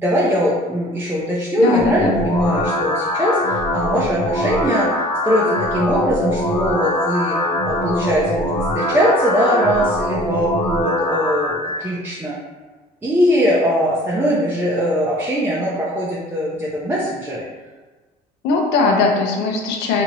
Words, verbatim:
Давай я м, еще уточню. Я Давай, правильно давай. понимаю, что сейчас а, ваши отношения строятся таким образом, что вот вы, а, получается, как-то встречается, да, раз или два в год, э, как лично, и а, остальное движе- э, общение, оно проходит э, где-то в мессенджере. Ну да, да, то есть мы встречаемся